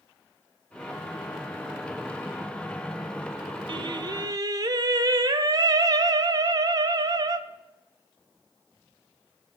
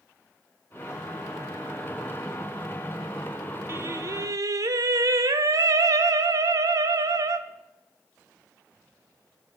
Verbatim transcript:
(no speech)